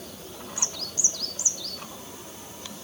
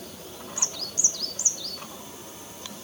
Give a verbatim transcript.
(no speech)